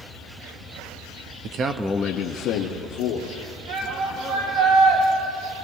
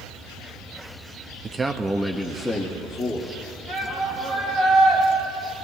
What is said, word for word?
The capital may be the same as before.